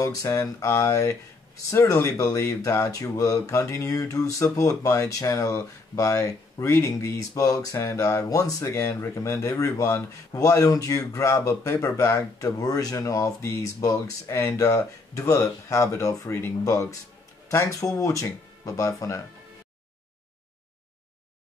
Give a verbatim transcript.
folks, and I certainly believe that you will continue to support my channel by reading these books, and I once again recommend everyone, why don't you grab a paperback version of these books and uh, develop habit of reading books. Thanks for watching. Bye bye for now.